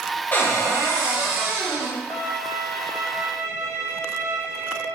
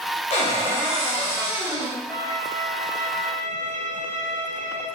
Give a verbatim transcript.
(no speech)